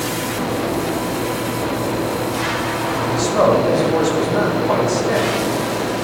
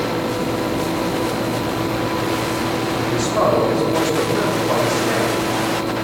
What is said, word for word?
Snow is